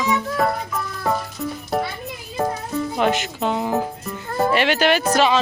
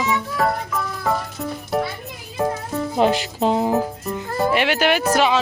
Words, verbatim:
Başka. Evet evet sıra